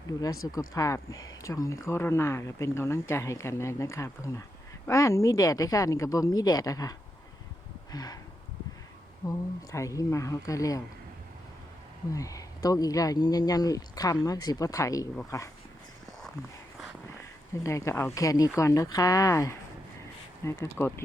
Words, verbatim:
ดูแลสุขภาพช่วงนี้โควิดก็เป็นกำลังใจให้กันนะคะเพิ่งนะว่าอันมีแดดเลยค่ะนี่กับบ่มีแดดอะค่ะโอ้ถ่ายที่มาเขาก็แล้วเมื่อยโตอีกแล้วยันยันคำมากสิว่าถ่ายอีกบ่ค่ะทั้งใดก็เอาแค่นี้ก่อนแล้วค่ะแล้วก็กด